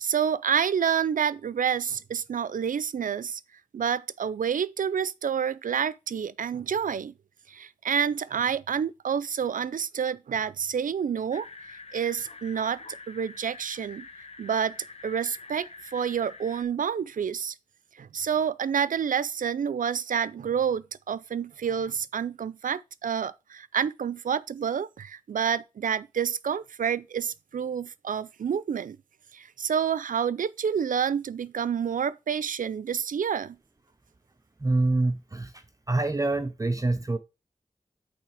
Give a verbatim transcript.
So I learned that rest is not laziness, but a way to restore clarity and joy. And I un- also understood that saying no is not rejection, but respect for your own boundaries. So, another lesson was that growth often feels uncomfort, uh, uncomfortable, but that discomfort is proof of movement. So, how did you learn to become more patient this year? Mm, I learned patience through